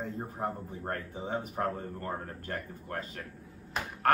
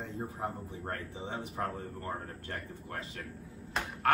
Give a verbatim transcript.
You're probably right, though. That was probably more of an objective question.